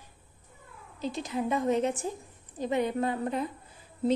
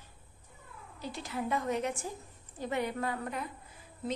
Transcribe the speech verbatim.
এটি ঠান্ডা হয়ে গেছে। এবার আমরা